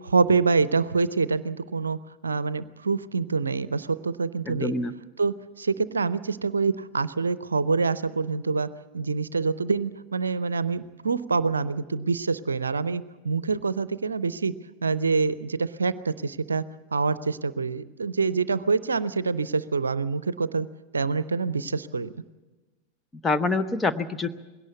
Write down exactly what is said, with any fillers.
হবে বা এটা হয়েছে এটা কিন্তু কোনো আ মানে প্রুফ কিন্তু নেই বা সত্যতা কিন্তু নেই। একদমই না। তো সেক্ষেত্রে আমি চেষ্টা করি আসলে খবরে আসা পর্যন্ত বা জিনিসটা যতদিন মানে মানে আমি প্রুফ পাবো না আমি কিন্তু বিশ্বাস করি না। আর আমি মুখের কথা থেকে না বেশি আ যে যেটা ফ্যাক্ট আছে সেটা পাওয়ার চেষ্টা করি। তো যে যেটা হয়েছে আমি সেটা বিশ্বাস করব। আমি মুখের কথা তেমন একটা না বিশ্বাস করি না। তার মানে হচ্ছে যে আপনি কিছু